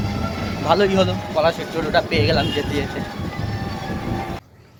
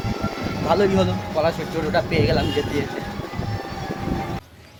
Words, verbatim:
ভালোই হলো, কলা সেক্টর ওটা পেয়ে গেলাম যেতে যেতে।